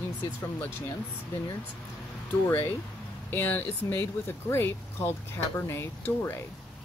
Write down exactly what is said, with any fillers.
You can see it's from La Chance Vineyards Doré, and it's made with a grape called Cabernet Doré.